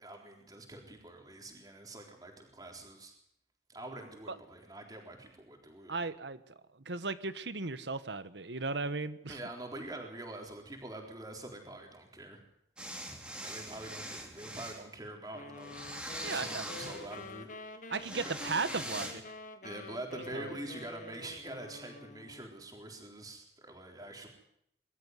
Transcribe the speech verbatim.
I mean, just because people are lazy and it's like elective classes. I wouldn't do it, but, but like, you know, I get why people would do it. I, I don't, because like you're cheating yourself out of it. You know what I mean? Yeah, I know, but you gotta realize that the people that do that stuff, they probably don't care. They probably don't. They probably don't care about, you know. Yeah, so out of it. I could get the path of logic. Yeah, but at the very least, you gotta make you gotta check to make sure the sources are like actual.